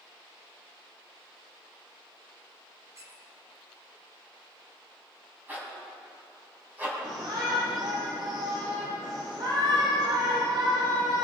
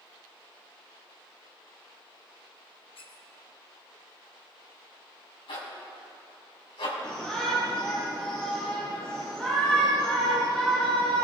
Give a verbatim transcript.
(no speech)